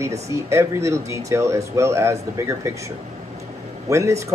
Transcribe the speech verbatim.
to see every little detail as well as the bigger picture. When this